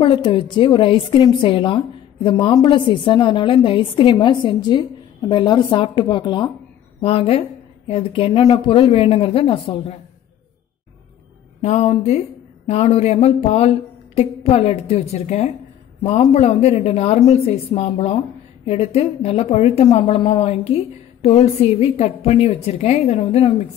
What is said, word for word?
மாம்பழத்தை வச்சு ஒரு ஐஸ்கிரீம் செய்யலாம். இது மாம்பழ சீசன், அதனால் இந்த ஐஸ்கிரீமை செஞ்சு நம்ம எல்லோரும் சாப்பிட்டு பார்க்கலாம். வாங்க, அதுக்கு என்னென்ன பொருள் வேணுங்கிறத நான் சொல்கிறேன். நான் வந்து நானூறு எம்எல் பால், திக் பால் எடுத்து வச்சுருக்கேன். மாம்பழம் வந்து ரெண்டு நார்மல் சைஸ் மாம்பழம் எடுத்து நல்ல பழுத்த மாம்பழமாக வாங்கி தோல் சீவி கட் பண்ணி வச்சுருக்கேன். இதை வந்து நம்ம மிக்ஸ்